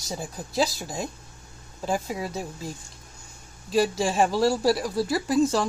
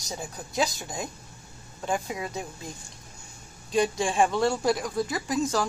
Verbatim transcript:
that I cooked yesterday, but I figured that it would be good to have a little bit of the drippings on